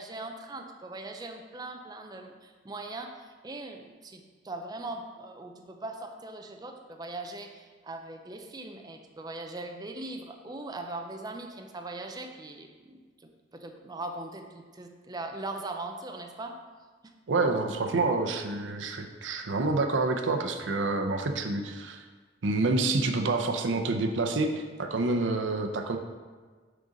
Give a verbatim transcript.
en train, tu peux voyager avec plein, plein de moyens. Et si tu as vraiment, ou tu ne peux pas sortir de chez toi, tu peux voyager avec les films et tu peux voyager avec des livres ou avoir des amis qui aiment ça voyager, puis tu peux te raconter toutes la, leurs aventures, n'est-ce pas? Ouais, non, franchement, je suis, je suis, je suis vraiment d'accord avec toi parce que, euh, en fait, tu, même si tu peux pas forcément te déplacer, tu as quand même, euh, t'as quand